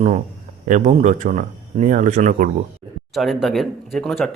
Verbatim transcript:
এবং রচনা নিয়ে আলোচনা করব। চারের দাগের যে কোনো চারটি